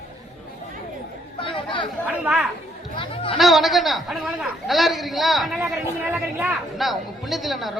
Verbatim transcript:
அண்ணா வணக்கம்ண்ணா. நல்லா இருக்கிறீங்களா? அண்ணா உங்க புண்ணியத்துல நான்